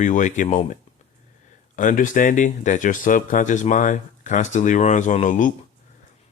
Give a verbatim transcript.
waking moment. Understanding that your subconscious mind constantly runs on a loop